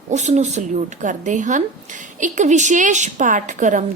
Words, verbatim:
ਉਸ ਨੂੰ ਸਲੂਟ ਕਰਦੇ ਹਨ। ਇੱਕ ਵਿਸ਼ੇਸ਼ ਪਾਠਕ੍ਰਮ